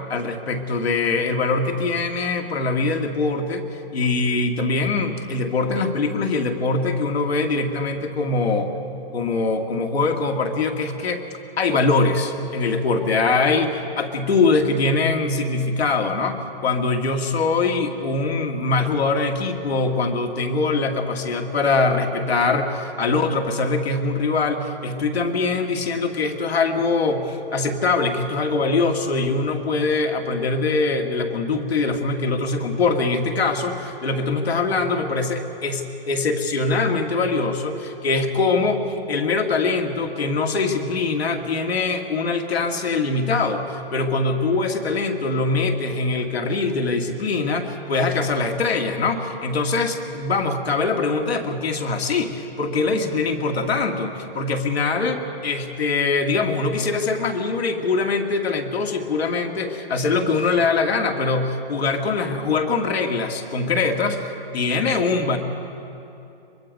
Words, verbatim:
al respecto del valor que tiene para la vida el deporte y también el deporte en las películas y el deporte que uno ve directamente como, como, como juego y como partido, que es que hay valores en el deporte, hay actitudes que tienen significado, ¿no? Cuando yo soy un mal jugador en equipo, cuando tengo la capacidad para respetar al otro a pesar de que es un rival, estoy también diciendo que esto es algo aceptable, que esto es algo valioso y uno puede aprender de, de la conducta y de la forma en que el otro se comporta. Y en este caso, de lo que tú me estás hablando, me parece es excepcionalmente valioso, que es como el mero talento que no se disciplina tiene un alcance limitado, pero cuando tú ese talento lo metes en el carril de la disciplina, puedes alcanzar las estrellas, ¿no? Entonces, vamos, cabe la pregunta de por qué eso es así, por qué la disciplina importa tanto, porque al final, este, digamos, uno quisiera ser más libre y puramente talentoso y puramente hacer lo que uno le da la gana, pero jugar con, las, jugar con reglas concretas tiene un valor.